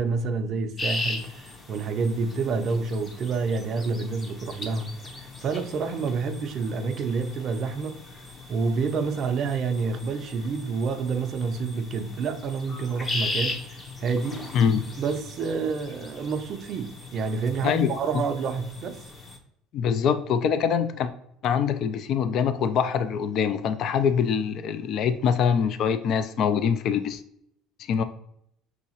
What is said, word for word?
مثلا زي الساحل والحاجات دي بتبقى دوشه وبتبقى يعني اغلب الناس بتروح لها. فانا بصراحه ما بحبش الاماكن اللي هي بتبقى زحمه وبيبقى مثلا عليها يعني اقبال شديد واخده مثلا صيت بالكذب. لا انا ممكن اروح مكان هادي بس آه، مبسوط فيه يعني فاهمني، حتى ايوه اروح اقعد لوحدي بس. بالظبط. وكده كده انت كان عندك البسين قدامك والبحر قدامه، فانت حابب ال... لقيت مثلا شويه ناس موجودين في البسين